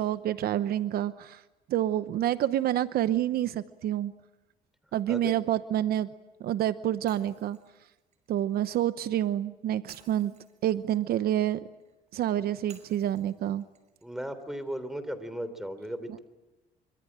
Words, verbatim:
शौक है ट्रैवलिंग का, तो मैं कभी मना कर ही नहीं सकती हूँ। अभी अगर मेरा बहुत मन है उदयपुर जाने का, तो मैं सोच रही हूँ नेक्स्ट मंथ एक दिन के लिए सावरिया सीट सी जाने का। मैं आपको ये बोलूंगा कि अभी मत जाओ, क्योंकि अभी